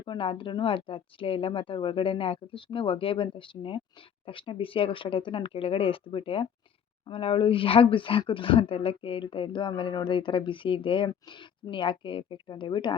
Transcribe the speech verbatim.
ಆದ್ರೂ ಅದು ಹಚ್ಚಲೇ ಇಲ್ಲ ಮತ್ತು ಅದು ಒಳಗಡೆನೇ ಹಾಕಿದ್ಲು. ಸುಮ್ಮನೆ ಹೊಗೆ ಬಂತು ಅಷ್ಟೇ. ತಕ್ಷಣ ಬಿಸಿ ಆಗೋಕ್ಕೆ ಸ್ಟಾರ್ಟ್ ಆಯಿತು. ನಾನು ಕೆಳಗಡೆ ಎಸ್ದುಬಿಟ್ಟೆ. ಆಮೇಲೆ ಅವಳು ಯಾಕೆ ಬಿಸಿ ಹಾಕಿದ್ಲು ಅಂತೆಲ್ಲ ಕೇಳ್ತಾಯಿದ್ಲು. ಆಮೇಲೆ ನೋಡಿದೆ ಈ ಥರ ಬಿಸಿ ಇದೆ, ಸುಮ್ಮನೆ ಯಾಕೆ ಎಫೆಕ್ಟ್ ಅಂತ ಹೇಳ್ಬಿಟ್ಟು